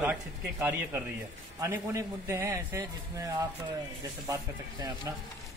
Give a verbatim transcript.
हित के कार्य कर रही है। अनेक अनेक मुद्दे हैं ऐसे जिसमें आप जैसे बात कर सकते हैं अपना